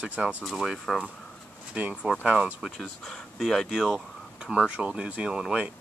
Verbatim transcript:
Six ounces away from being four pounds, which is the ideal commercial New Zealand weight.